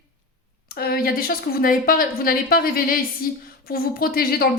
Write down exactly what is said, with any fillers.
Il euh, y a des choses que vous n'allez pas, vous n'allez pas révéler ici pour vous protéger dans le